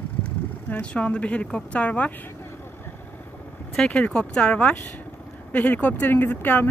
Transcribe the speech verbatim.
Evet, şu anda bir helikopter var. Tek helikopter var. Ve helikopterin gidip gelmesi